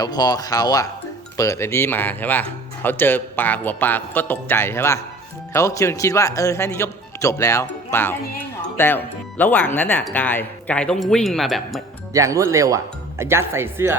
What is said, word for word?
แล้วพอเขาอ่ะเปิดไอ้นี่มาใช่ป่ะเขาเจอปลาหัวปลาก็ตกใจใช่ป่ะเขาคิดว่าเออแค่นี้ก็จบแล้วเปล่าแต่ระหว่างนั้นน่ะกายกายต้องวิ่งมาแบบอย่างรวดเร็วอ่ะยัดใส่เสื้อ